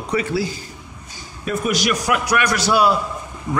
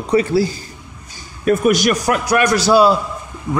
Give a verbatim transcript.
quickly. Here, of course, is your front driver's uh